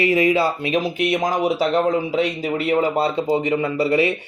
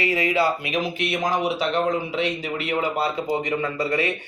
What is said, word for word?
ரைடா மிக முக்கியமான ஒரு தகவல் ஒன்றை இந்த வீடியோவில் பார்க்க போகிறோம் நண்பர்களே.